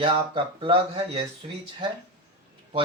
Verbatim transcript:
यह आपका प्लग है, यह स्विच है।